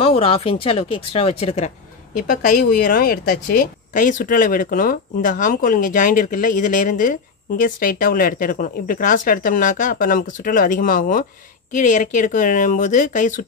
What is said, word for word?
இப்போ ஒரு half inch அளவுக்கு எக்ஸ்ட்ரா வச்சுருக்கிறேன். இப்போ கை உயரம் எடுத்தாச்சு. கை சுற்றளவு எடுக்கணும். இந்த ஹாம்கோல் இங்கே ஜாயிண்ட் இருக்குல்ல, இதிலேருந்து இங்கே ஸ்ட்ரைட்டாக உள்ள எடுத்து எடுக்கணும். இப்படி கிராஸில் எடுத்தோம்னாக்கா அப்போ நமக்கு சுற்றளவு அதிகமாகும். கீழே இறக்கி எடுக்கும்போது கை சுற்ற